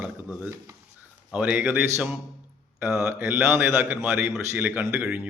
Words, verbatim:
നടക്കുന്നത്. അവർ ഏകദേശം എല്ലാ നേതാക്കന്മാരെയും റഷ്യയിലെ കണ്ടു കഴിഞ്ഞു.